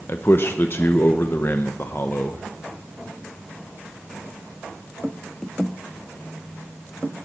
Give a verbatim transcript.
I push the two over the rim of the hollow.